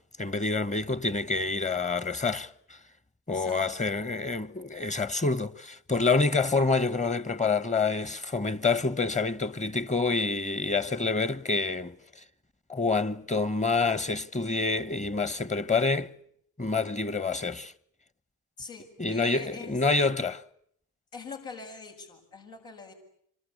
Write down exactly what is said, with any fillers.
En vez de ir al médico, tiene que ir a rezar o a Exacto. hacer... eh, es absurdo. Pues la única forma, yo creo, de prepararla es fomentar su pensamiento crítico y, y hacerle ver que cuanto más estudie y más se prepare, más libre va a ser. Sí, Y no hay, eh, no es, hay otra. es lo que le he dicho, es lo que le he dicho.